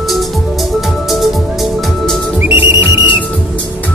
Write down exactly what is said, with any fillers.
(no speech)